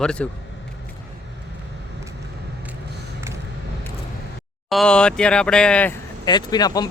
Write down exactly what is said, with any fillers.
ભરશું. અત્યારે આપણે એચપીના પંપ